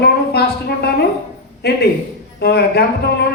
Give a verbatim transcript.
ఫాస్ట్గా ఉంటాను ఏంటి గంటలో